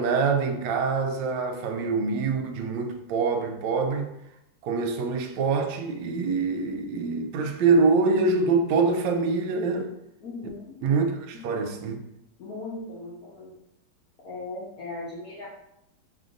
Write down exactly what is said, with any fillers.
Nada em casa, família humilde, muito pobre, pobre, começou no esporte e, e prosperou e ajudou toda a família, né? Uhum. Muita história assim. Muito, muito. É, é admirável.